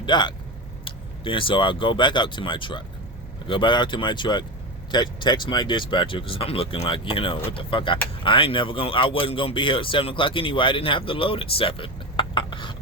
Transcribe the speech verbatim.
dock. Then so I go back out to my truck. I go back out to my truck, te- text my dispatcher, because I'm looking like, you know, what the fuck? I, I ain't never going to, I wasn't going to be here at seven o'clock anyway. I didn't have to load at seven.